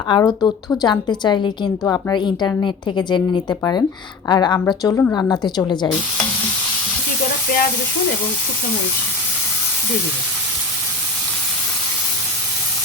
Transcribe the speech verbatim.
আরও তথ্য জানতে চাইলে কিন্তু আপনারা ইন্টারনেট থেকে জেনে নিতে পারেন। আর আমরা চলুন রান্নাতে চলে যাই। কি করে পেঁয়াজ রসুন এবং শুকনো মরিচ দিয়ে দিবেন।